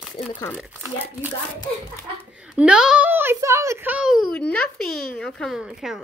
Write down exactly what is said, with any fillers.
in the comments. Yep, you got it. No, I saw the code. Nothing. Oh, come on, come on.